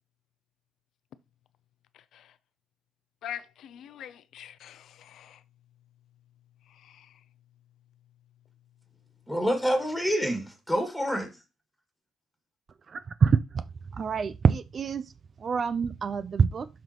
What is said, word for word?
Back to you, H. Well, let's have a reading. Go for it. All right. It is from uh, the book